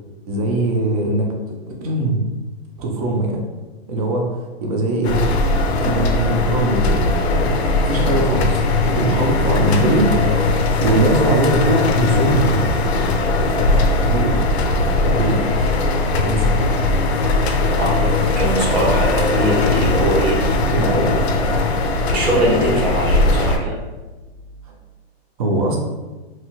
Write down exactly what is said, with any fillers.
زي انك تفرمه يعني، اللي هو يبقى زي ايه؟ مفيش حاجة خالص، بتحطه على البيت ويلاقوا عليه فوق الفرن الشغل اللي تنفع معايا بصراحة. هو أصلا